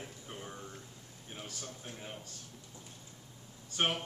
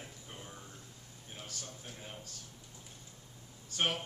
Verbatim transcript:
or, you know, something else. So